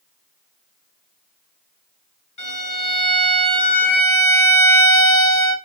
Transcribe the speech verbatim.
(no speech)